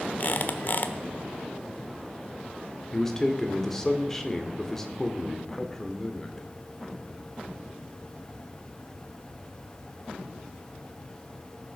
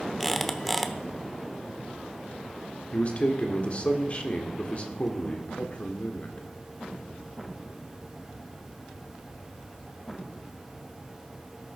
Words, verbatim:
He was taken with a sudden shame of his homely patronymic.